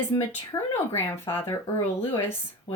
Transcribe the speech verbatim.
His maternal grandfather, Earl Lewis, was